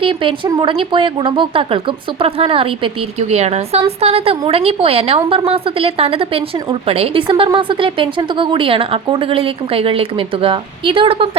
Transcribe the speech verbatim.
Pension മുടങ്ങിപ്പോയ ഗുണഭോക്താക്കൾക്കും സുപ്രധാന അറിയിപ്പ് എത്തിയിരിക്കുകയാണ്. സംസ്ഥാനത്ത് മുടങ്ങിപ്പോയ നവംബർ മാസത്തിലെ തനത് പെൻഷൻ ഉൾപ്പെടെ ഡിസംബർ മാസത്തിലെ പെൻഷൻ തുക കൂടിയാണ് അക്കൗണ്ടുകളിലേക്കും കൈകളിലേക്കും എത്തുക. ഇതോടൊപ്പം